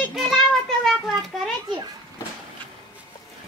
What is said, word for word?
નીકળાવો તો વાક વાક કરે છે.